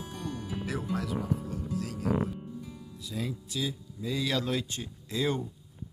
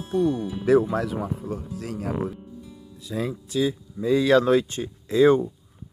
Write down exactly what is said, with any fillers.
Uh, deu mais uma florzinha bonita. Gente, meia-noite eu